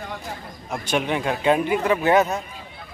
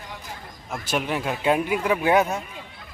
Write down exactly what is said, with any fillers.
अब चल रहे हैं घर। कैंटीन की तरफ गया था